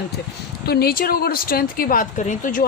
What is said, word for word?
थे। तो नेचर अगर स्ट्रेंथ की बात करें तो जो